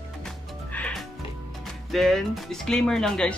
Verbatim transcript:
Then, disclaimer lang guys,